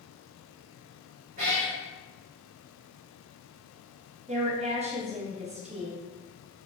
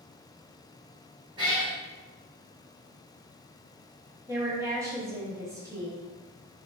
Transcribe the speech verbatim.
There were ashes in his teeth.